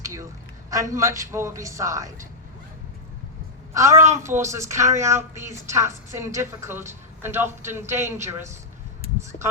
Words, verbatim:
rescue, and much more beside. Our armed forces carry out these tasks in difficult and often dangerous